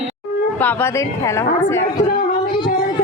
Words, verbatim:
বাবাদের খেলা হচ্ছে এখন।